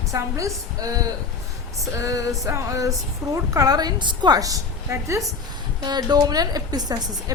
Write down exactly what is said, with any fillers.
Example is uh, uh, fruit color in squash. That is uh, dominant epistasis.